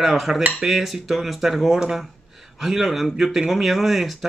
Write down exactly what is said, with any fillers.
para bajar de peso y todo, no estar gorda. Ay, la verdad, yo tengo miedo de estar